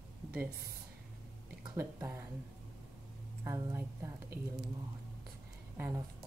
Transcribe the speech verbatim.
this, the clip band. I like that a lot. And of